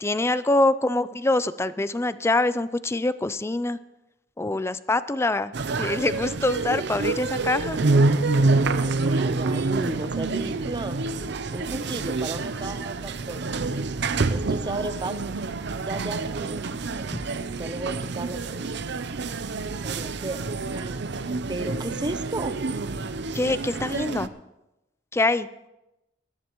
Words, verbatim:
Tiene algo como filoso, tal vez unas llaves, un cuchillo de cocina o la espátula que le gusta usar para abrir esa caja. No sea ridícula. Un cuchillo para una caja de cartón. Esto se abre fácil. Ya, ya. Ya le voy a quitar la cosilla. ¿Pero qué es esto? ¿Qué, qué está viendo? ¿Qué hay?